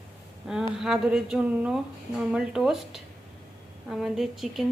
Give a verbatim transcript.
আদরের জন্য normal toast, আমাদের চিকেন